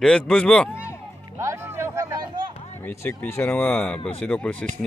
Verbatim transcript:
Lihat bos bu. Micik bisa nama bersih dok bersih